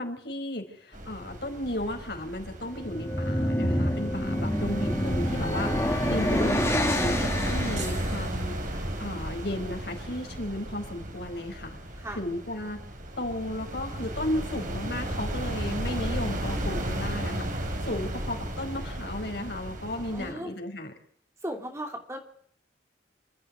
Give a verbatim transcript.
ความที่ต้นงิ้วอะค่ะมันจะต้องไปอยู่ในป่านะคะเป็นป่าแบบดงดิบที่แบบว่ามีความเย็นนะคะที่ชื้นพอสมควรเลยค่ะถึงจะโตแล้วก็คือต้นสูงมากเขาก็เลยไม่นิยมปลูกมากนะคะสูงพอๆกับต้นมะพร้าวเลยนะคะแล้วก็มีหนามอีกต่างหากสูงพอๆกับต้น